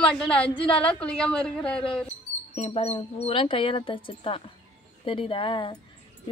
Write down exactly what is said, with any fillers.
மாட்டேன் அஞ்சு நாளா குளிக்காம இருக்கிறாரு அவரு. நீங்க பாருங்க பூரா கையால தச்சுதான் தெரியுதா.